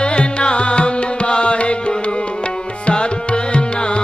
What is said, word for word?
(no speech)